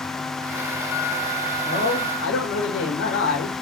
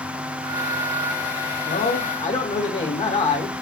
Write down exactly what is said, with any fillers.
No, I don't know his name, not I.